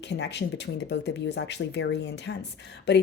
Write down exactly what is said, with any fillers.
connection between the both of you is actually very intense. But if